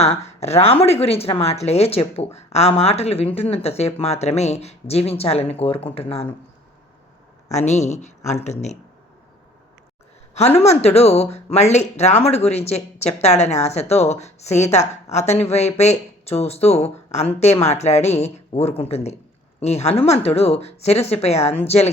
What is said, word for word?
రాముడి గురించిన మాటలే చెప్పు. ఆ మాటలు వింటున్నంతసేపు మాత్రమే జీవించాలని కోరుకుంటున్నాను అని అంటుంది. హనుమంతుడు మళ్ళీ రాముడి గురించి చెప్తాడనే ఆశతో సీత అతని వైపే చూస్తూ అంతే మాట్లాడి ఊరుకుంటుంది. ఈ హనుమంతుడు శిరస్సుపై అంజలి